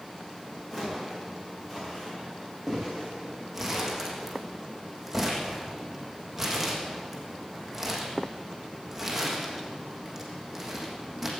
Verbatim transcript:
(no speech)